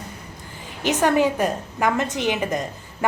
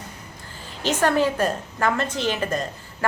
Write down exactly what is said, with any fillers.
ഈ സമയത്ത് നമ്മൾ ചെയ്യേണ്ടത്